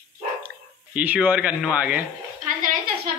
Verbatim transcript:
ईशू और कन्नू आ गए।